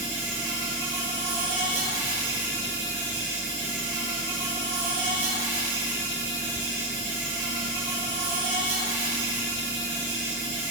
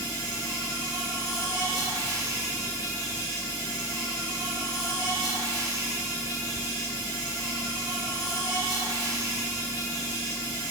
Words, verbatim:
(no speech)